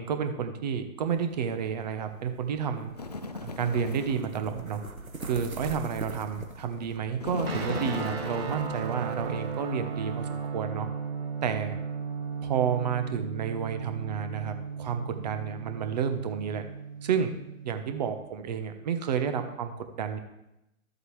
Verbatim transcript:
ก็เป็นคนที่ก็ไม่ได้เกเรอะไรครับเป็นคนที่ทำการเรียนได้ดีมาตลอดเนาะคือเขาให้ทำอะไรเราทำทำดีไหมก็ถือว่าดีครับเรามั่นใจว่าเราเองก็เรียนดีพอสมควรเนาะแต่พอมาถึงในวัยทำงานนะครับความกดดันเนี่ยมันมันเริ่มตรงนี้แหละซึ่งอย่างที่บอกผมเองอะไม่เคยได้รับความกดดัน